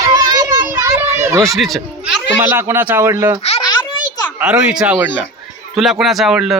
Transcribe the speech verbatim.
रोशनीच. तुम्हाला कोणाचं आवडलं? आरोहीचं आवडलं. तुला कोणाचं आवडलं?